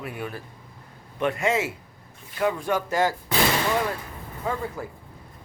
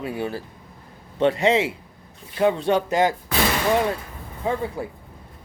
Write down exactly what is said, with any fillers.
unit. But hey, it covers up that toilet perfectly.